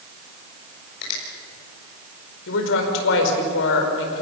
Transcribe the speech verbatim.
You were drunk twice before making